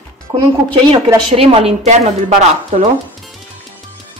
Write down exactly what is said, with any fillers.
con un cucchiaino che lasceremo all'interno del barattolo